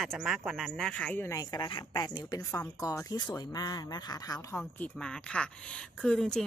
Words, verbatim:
อาจจะมากกว่านั้นนะคะอยู่ในกระถางแปดนิ้วเป็นฟอร์มกอที่สวยมากนะคะเท้าทองกลีบม้าค่ะคือจริงๆ